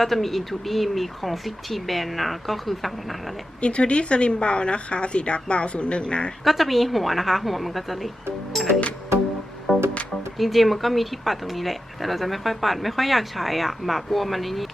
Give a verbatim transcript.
ก็จะมี Intudy มีของ ซิก ที Band นะก็คือสั่งมานานแล้วแหละ Intudy Slim Brown นะคะสีดาร์กบราวน์ศูนย์หนึ่งนะก็จะมีหัวนะคะหัวมันก็จะเล็กขนาดนี้จริงๆมันก็มีที่ปัดตรงนี้แหละแต่เราจะไม่ค่อยปัดไม่ค่อยอยากใช้อ่ะแบบกลัวมันนี่